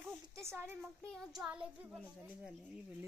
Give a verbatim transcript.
कितने सारे मकड़ी और जाले भी बने हैं।